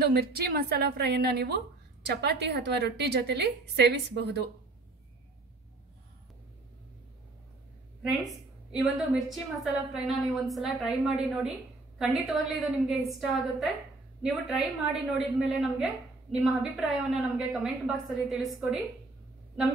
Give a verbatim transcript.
ಮಿರ್ಚಿ ಮಸಾಲಾ ಫ್ರೈಯನ್ನು ನೀವು ಚಪಾತಿ ಅಥವಾ ರೊಟ್ಟಿ ಜೊತೆಲಿ ಸೇವಿಸಬಹುದು. ಫ್ರೆಂಡ್ಸ್, ಈ ಒಂದು ಮಿರ್ಚಿ ಮಸಾಲಾ ಫ್ರೈನ ನೀವು ಒಂದ್ಸಲ ಟ್ರೈ ಮಾಡಿ ನೋಡಿ. ಖಂಡಿತವಾಗ್ಲೂ ಇದು ನಿಮಗೆ ಇಷ್ಟ ಆಗುತ್ತೆ. ನೀವು ಟ್ರೈ ಮಾಡಿ ನೋಡಿದ ಮೇಲೆ ನಮಗೆ ನಿಮ್ಮ ಅಭಿಪ್ರಾಯವನ್ನು ನಮಗೆ ಕಮೆಂಟ್ ಬಾಕ್ಸಲ್ಲಿ ತಿಳಿಸ್ಕೊಡಿ.